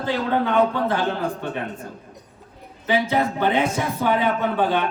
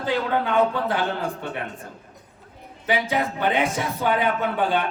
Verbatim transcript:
एवढं नाव पण झालं नसतं त्यांचं. त्यांच्या बऱ्याचशा स्वाऱ्या आपण बघा